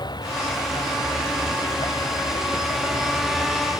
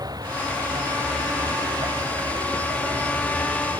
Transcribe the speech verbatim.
(no speech)